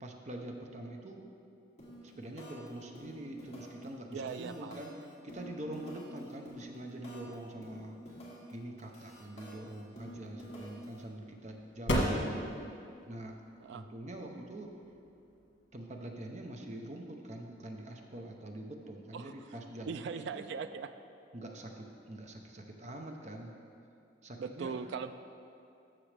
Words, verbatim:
pas belajar pertama itu sepedanya belok-belok sendiri, terus kita nggak bisa ya, turun ya, kan, kita didorong ke depan kan, sengaja didorong sama ini kakak kan, didorong aja sepedanya kan sambil kita jalan. Nah untungnya waktu itu tempat latihannya masih rumput kan, bukan di aspal atau di beton kan, oh, jadi pas jalan iya, iya, iya, iya. nggak sakit nggak sakit-sakit amat kan. Sakitnya, betul kalau